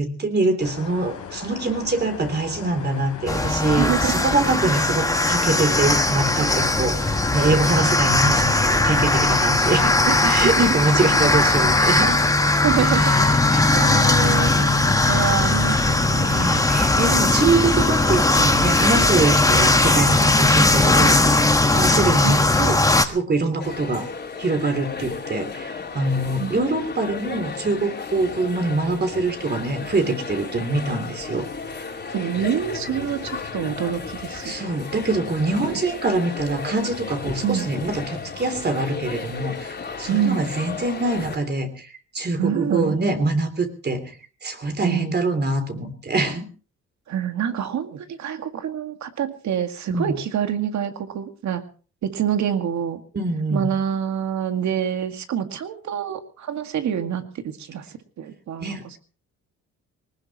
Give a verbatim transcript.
言ってみるって、そのその気持ちがやっぱ大事なんだなって、私、そこが多分ね、すごく長けてて、また結構、ね、英語話せないのに、典型的だなって、なんか間違ったどうって思って。え、そう、中国語ってね、話す世界の話せるのに、すごくいろんなことが広がるって言って、あのヨーロッパでも中国語を子供に学ばせる人がね、増えてきてるっていうのを見たんですよ。えー、それはちょっと驚きですね。そうだけどこう日本人から見たら漢字とかこう少しね、まだとっつきやすさがあるけれども、そういうのが全然ない中で中国語をね、学ぶってすごい大変だろうなと思って。うん、なんか本当に外国の方ってすごい気軽に外国な別の言語を学んで、しかもちゃんと話せるようになってる気がするというか、ね